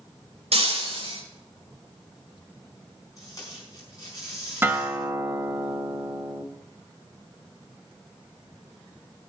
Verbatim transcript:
(no speech)